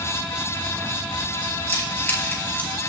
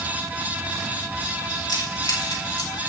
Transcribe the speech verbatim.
(no speech)